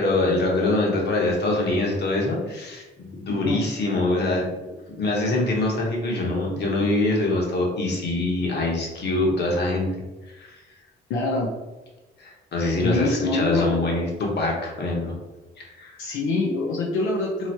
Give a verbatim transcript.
Pero yo me acuerdo cuando entras por allá a Estados Unidos y todo eso, Uf, durísimo, o sea, me hace sentir nostálgico y yo no, yo no viví eso, digamos, todo Easy, Ice Cube, toda esa gente. claro. No sé si los has Sí, no, escuchado, son no. buenos. Tupac, por ejemplo. Sí, o sea, yo la verdad creo